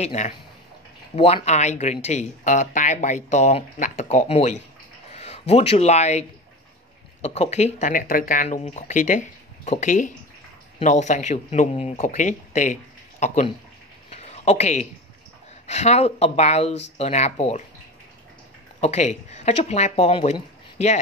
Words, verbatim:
nè one eye green tea uh, tai bài tòn đặt tờ cọ mùi. Would you like a cookie? Ta nè trời ca nung cookie thế. Cookie? No thank you. Nung cookie tê. Okun. Okay. How about an apple? Okay. Hãy chụp lại bong với. Yeah.